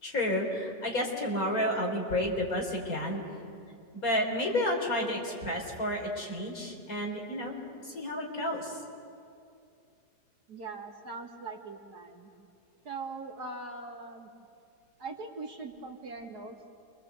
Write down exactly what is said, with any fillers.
True. I guess tomorrow I'll be brave the bus again, but maybe I'll try the express for a change and, you know, see how it goes. Yeah, sounds like a plan. So, um, I think we should compare notes